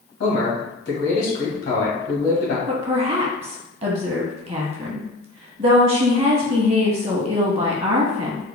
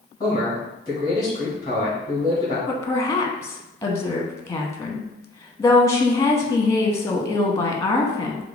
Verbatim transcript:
Homer, the greatest Greek poet who lived about... But perhaps, observed Catherine, though she has behaved so ill by our family,